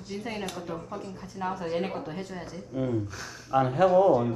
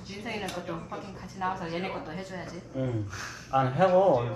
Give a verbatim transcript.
윤성이랑 또 하긴 같이 나와서 얘네 것도 해줘야지. 응. 안 해요.